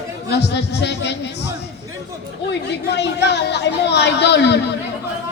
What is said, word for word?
Last thirty seconds. Uy, di mo idol. Laki mo, idol.